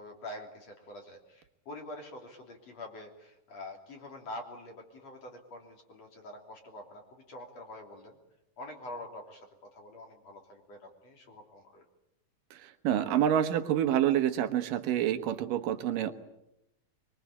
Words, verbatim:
Priority set করা যায়। পরিবারের সদস্যদের কিভাবে আ কিভাবে না বললে বা কিভাবে তাদের কনভিন্স করলে হচ্ছে তারা কষ্ট পাবে না। খুবই চমৎকারভাবে বললেন। অনেক ভালো লাগলো আপনার সাথে কথা বলে। অনেক ভালো থাকবেন আপনি। শুভকামনা রইল। না, আমারও আসলে খুবই ভালো লেগেছে আপনার সাথে এই কথোপকথনে